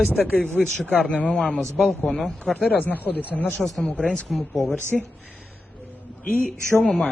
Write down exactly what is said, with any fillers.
Ось такий вид шикарний ми маємо з балкону. Квартира знаходиться на шостому українському поверсі. І що ми маємо?